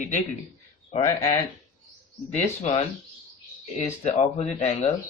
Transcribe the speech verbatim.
degree. Alright, and this one is the opposite angle